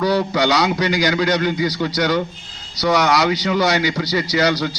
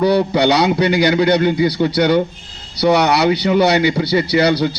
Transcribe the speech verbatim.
Long pending ఎన్బిడబ్ల్యూని తీసుకొచ్చారు. So ఆ విషయంలో ఆయన అప్రిషియేట్ చేయాల్సి వచ్చింది.